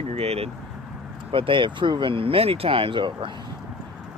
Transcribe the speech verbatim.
segregated, but they have proven many times over